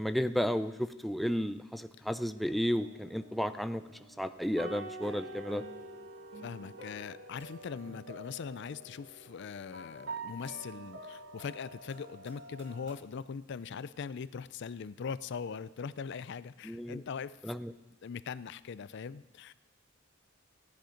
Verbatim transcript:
أمّا جه بقى وشُفته وإيه اللي حصل، كنت حاسس بإيه وكان إيه انطباعك عنه كشخص على الحقيقة بقى مش ورا الكاميرات؟ فاهمك، آآ عارف أنت لمّا تبقى مثلًا عايز تشوف آآ ممثل وفجأة تتفاجأ قدّامك كده إن هو واقف قدّامك وأنت مش عارف تعمل إيه، تروح تسلِّم، تروح تصوّر، تروح تعمل أي حاجة، إمم، أنت واقف فاهمك. متنّح كده فاهم؟